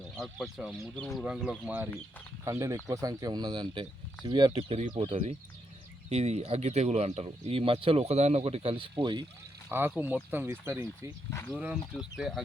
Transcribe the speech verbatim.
ఆకుపచ్చ ముదురు రంగులోకి మారి కండెలు ఎక్కువ సంఖ్య ఉన్నదంటే సివియారిటీ పెరిగిపోతుంది. ఇది అగ్గి తెగులు అంటారు. ఈ మచ్చలు ఒకదాన్ని ఒకటి కలిసిపోయి ఆకు మొత్తం విస్తరించి దూరం చూస్తే